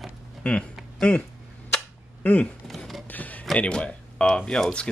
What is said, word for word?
Mm. Mm. Mm. Anyway, um, yeah, let's get